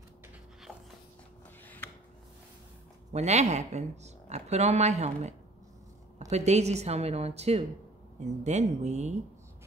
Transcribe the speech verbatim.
When that happens, I put on my helmet. I put Daisy's helmet on too. And then we